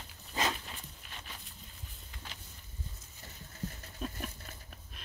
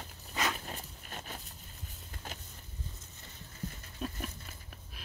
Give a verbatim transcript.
(no speech)